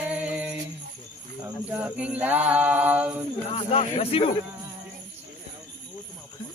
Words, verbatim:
I'm talking loud.